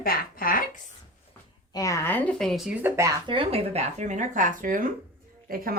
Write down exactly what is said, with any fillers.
backpacks. And if they need to use the bathroom, we have a bathroom in our classroom. They come